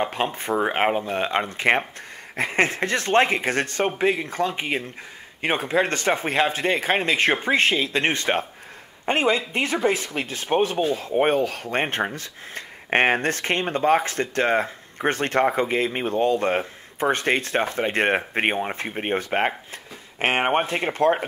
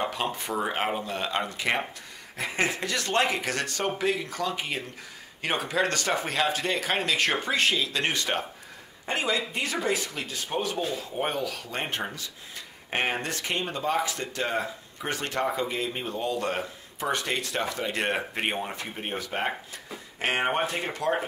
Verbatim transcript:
a pump for out on the out on the camp. And I just like it because it's so big and clunky, and you know, compared to the stuff we have today, it kind of makes you appreciate the new stuff. Anyway, these are basically disposable oil lanterns, and this came in the box that uh, Grizzly Taco gave me with all the first aid stuff that I did a video on a few videos back. And I want to take it apart.